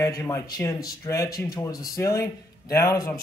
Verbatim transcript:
Imagine my chin stretching towards the ceiling, down as I'm